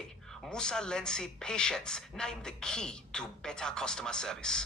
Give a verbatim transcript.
Musa learns patience, now the key to better customer service.